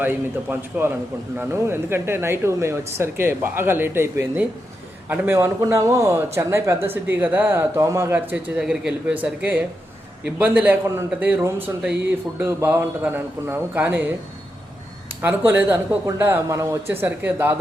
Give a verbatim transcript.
అవి మీతో పంచుకోవాలనుకుంటున్నాను. ఎందుకంటే నైట్ మేము వచ్చేసరికి బాగా లేట్ అయిపోయింది. అంటే మేము అనుకున్నాము చెన్నై పెద్ద సిటీ కదా, తోమా గారి చర్చి దగ్గరికి వెళ్ళిపోయేసరికి ఇబ్బంది లేకుండా ఉంటుంది, రూమ్స్ ఉంటాయి, ఫుడ్ బాగుంటుంది అని అనుకున్నాము. కానీ అనుకోలేదు. అనుకోకుండా మనం వచ్చేసరికి దాదాపు